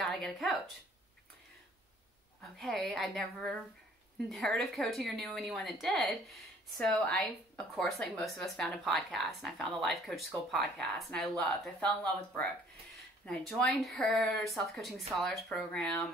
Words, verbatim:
gotta get a coach. Okay, I'd never heard of coaching or knew anyone that did. So I, of course, like most of us, found a podcast, and I found the Life Coach School podcast, and I loved, I fell in love with Brooke. And I joined her self-coaching scholars program.